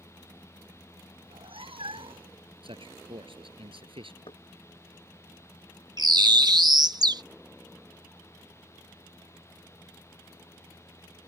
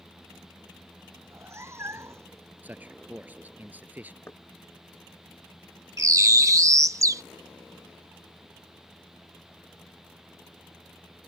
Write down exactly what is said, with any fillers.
Such force is insufficient.